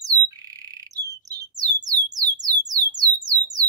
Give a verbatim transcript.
(no speech)